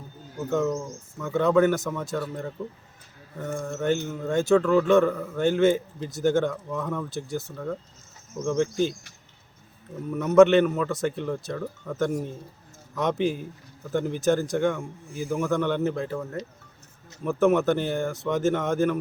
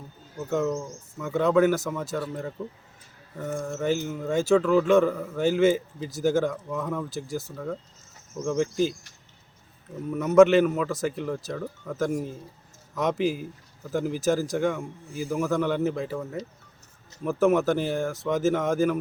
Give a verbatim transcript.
ఒక మాకు రాబడిన సమాచారం మేరకు రైల్ రాయచోటి రోడ్లో రైల్వే బ్రిడ్జ్ దగ్గర వాహనాలు చెక్ చేస్తుండగా ఒక వ్యక్తి నంబర్ లేని మోటార్ సైకిల్లో వచ్చాడు. అతన్ని ఆపి అతన్ని విచారించగా ఈ దొంగతనాలన్నీ బయట ఉన్నాయి. మొత్తం అతని స్వాధీన ఆధీనం